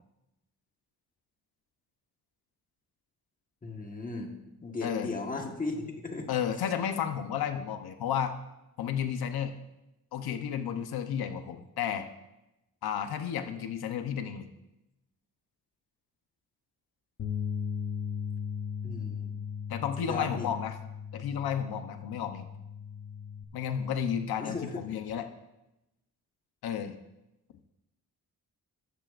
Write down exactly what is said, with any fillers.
อืมเดี๋ยวเดี๋ยวเออ มากพี่ เออถ้าจะไม่ฟังผมก็ไล่ผมบอกเลยเพราะว่าผมเป็นเกมดีไซเนอร์โอเคพี่เป็นโปรดิวเซอร์พี่ใหญ่กว่าผมแต่อ่าถ้าพี่อยากเป็นเกมดีไซเนอร์พี่เป็นเองเลยอืมแต่ต้องสุดพี่ต้องไล่ยอดพี่ผมออกนะแต่พี่ต้องไล่ผมออกนะผมไม่ออกเองไม่งั้นผมก็จะยืนการแนวคิดผมอยู่อย่างเงี้ยแหละเออ